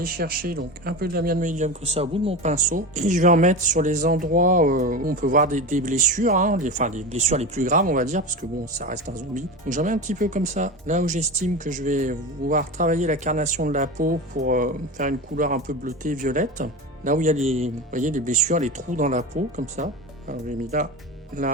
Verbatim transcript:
Je vais chercher donc un peu de lamiane médium comme ça au bout de mon pinceau. Et je vais en mettre sur les endroits euh, où on peut voir des, des blessures, hein, les, enfin les blessures les plus graves on va dire, parce que bon ça reste un zombie. Donc j'en mets un petit peu comme ça, là où j'estime que je vais pouvoir travailler la carnation de la peau pour euh, faire une couleur un peu bleutée, violette. Là où il y a les, vous voyez, les blessures, les trous dans la peau comme ça. Alors, je l'ai mis là.